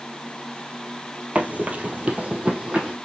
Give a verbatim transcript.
(no speech)